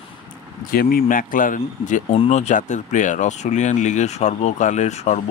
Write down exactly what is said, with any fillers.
Jamie Maclaren যে অন্য জাতের প্লেয়ার, অস্ট্রেলিয়ান লিগের সর্বকালের সর্ব